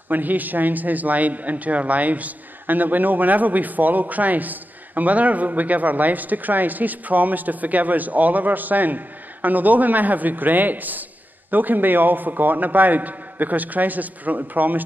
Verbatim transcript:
when He shines His light into our lives. And that we know whenever we follow Christ, and whether we give our lives to Christ, He's promised to forgive us all of our sin. And although we might have regrets, those can be all forgotten about, because Christ has promised